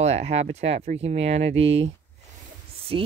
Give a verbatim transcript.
All that Habitat for Humanity. See?